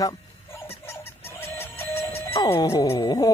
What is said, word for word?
ครับโอ้โห